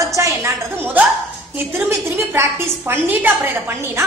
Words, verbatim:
என்னன்றது முத நீ திரும்பி திரும்பி பிராக்டிஸ் பண்ணிட்டு அப்புறம் இதை பண்ணினா